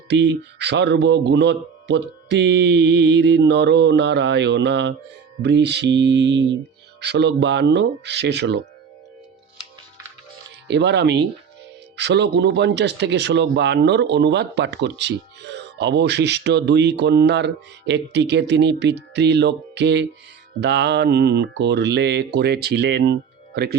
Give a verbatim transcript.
শক্তি সর্বগুণোৎপত্তির নরনারায়ণা বৃষি। শ্লোক বাহান্ন শেষ হলো। এবার আমি শ্লোক ঊনপঞ্চাশ থেকে শ্লোক বাহান্নর অনুবাদ পাঠ করছি। অবশিষ্ট দুই কন্যার একটিকে তিনি পিতৃলোককে দান করলে করেছিলেন। হরে কৃষ্ণ।